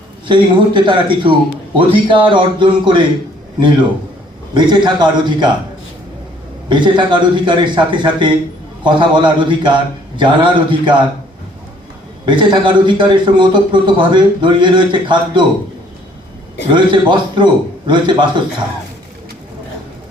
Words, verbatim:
সেই মুহূর্তে তারা কিছু অধিকার অর্জন করে নিল, বেঁচে থাকার অধিকার। বেঁচে থাকার অধিকারের সাথে সাথে কথা বলার অধিকার, জানার অধিকার। বেঁচে থাকার অধিকারের সঙ্গে ওতপ্রোতভাবে জড়িয়ে রয়েছে খাদ্য, রয়েছে বস্ত্র, রয়েছে বাসস্থান।